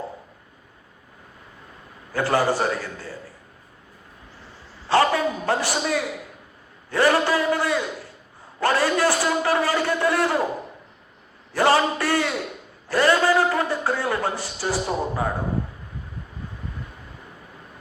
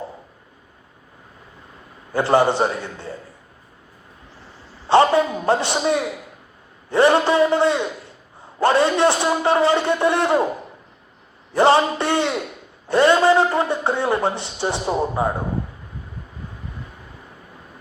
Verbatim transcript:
ఎట్లాగ జరిగింది అని. పాపం మనిషిని ఏలుతూ ఉన్నది. వాడు ఏం చేస్తూ ఉంటాడు వాడికే తెలియదు. ఎలాంటి హేయమైనటువంటి క్రియలు మనిషి చేస్తూ ఉన్నాడు.